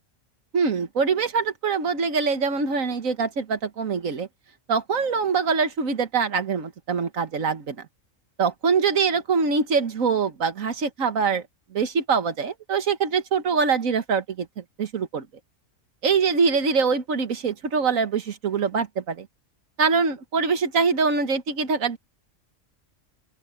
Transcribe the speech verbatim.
হুম, পরিবেশ হঠাৎ করে বদলে গেলে যেমন ধরেন এই যে গাছের পাতা কমে গেলে তখন লম্বা গলার সুবিধাটা আর আগের মতো তেমন কাজে লাগবে না। তখন যদি এরকম নিচের ঝোপ বা ঘাসে খাবার বেশি পাওয়া যায় তো সেক্ষেত্রে ছোট গলার জিরাফরাও টিকে থাকতে শুরু করবে। এই যে ধীরে, ধীরে ওই পরিবেশে ছোট গলার বৈশিষ্ট্যগুলো বাড়তে পারে। কারণ পরিবেশের চাহিদা অনুযায়ী টিকে থাকার